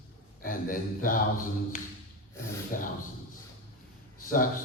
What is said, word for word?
and then thousands and thousands, such